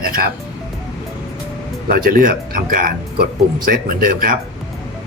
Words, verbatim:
นะครับเราจะเลือกทำการกดปุ่มเซตเหมือนเดิมครับ